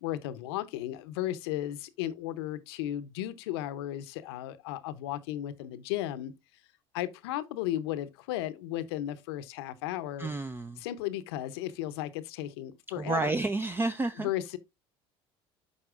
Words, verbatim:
worth of walking versus in order to do two hours uh, uh, of walking within the gym, I probably would have quit within the first half hour Mm. simply because it feels like it's taking forever Right. versus